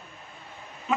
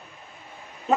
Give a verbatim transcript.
(no speech)